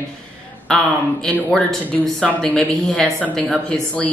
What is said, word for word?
um, in order to do something. Maybe he has something up his sleeve.